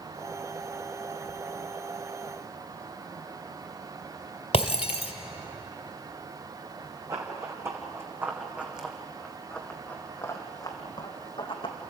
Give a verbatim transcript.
(no speech)